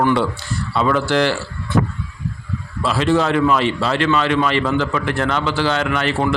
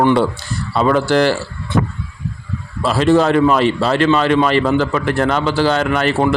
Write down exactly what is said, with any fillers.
ഉണ്ട്. അവിടുത്തെ അഹലുകാരുമായി ഭാര്യമാരുമായി ബന്ധപ്പെട്ട് ജനാപത്തുകാരനായി കൊണ്ട്